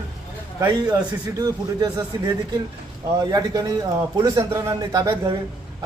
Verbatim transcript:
काही C C T V footages असतील हे देखील या ठिकाणी पोलीस यंत्रणांनी ताब्यात घ्यावे.